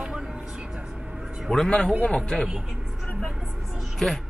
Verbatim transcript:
오랜만에 호거 먹자 여보. 오케이.